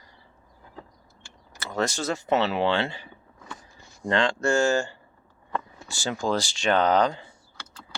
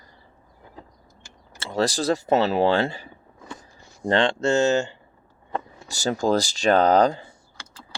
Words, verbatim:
Well, this was a fun one. Not the simplest job.